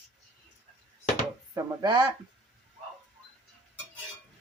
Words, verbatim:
So some of that.